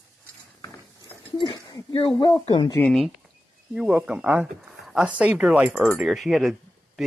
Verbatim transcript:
You're welcome, Jenny. You're welcome. I I saved her life earlier. She had a